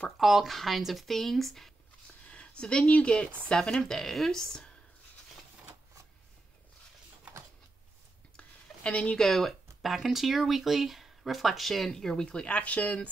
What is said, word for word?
for all kinds of things. So then you get seven of those. And then you go back into your weekly reflection, your weekly actions,